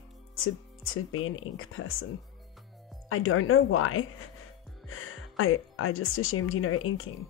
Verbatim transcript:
to, to be an ink person. I don't know why. I, I just assumed, you know, inking.